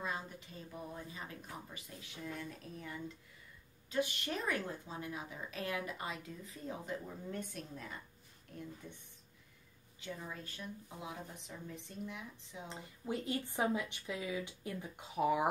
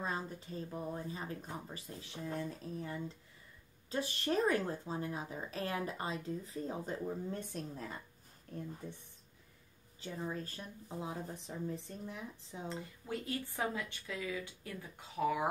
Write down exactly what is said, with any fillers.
around the table and having conversation and just sharing with one another. And I do feel that we're missing that in this generation. A lot of us are missing that. So we eat so much food in the car.